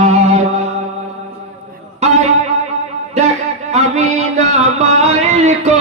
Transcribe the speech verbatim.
I দেখ আমি না মায়ের